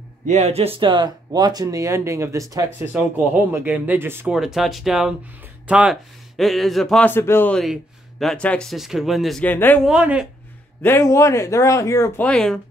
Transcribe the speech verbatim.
Yeah, just uh, watching the ending of this Texas-Oklahoma game, they just scored a touchdown. Tie. It is a possibility that Texas could win this game. They won it. They won it. They're out here playing.